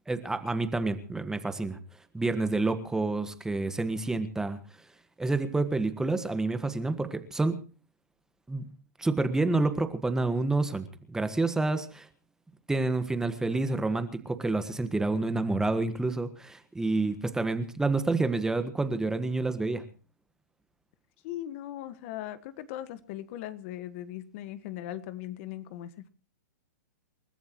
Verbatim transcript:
Es- a, a mí también me, me fascina. Viernes de Locos, que Cenicienta, ese tipo de películas a mí me fascinan porque son súper bien, no lo preocupan a uno, son graciosas, tienen un final feliz, romántico, que lo hace sentir a uno enamorado incluso. Y pues también la nostalgia me lleva cuando yo era niño y las veía. Sí, no, o sea, creo que todas las películas de, de Disney en general también tienen como ese